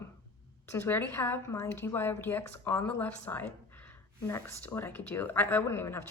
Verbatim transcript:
since we already have my dy over dx on the left side, next what I could do, I, I wouldn't even have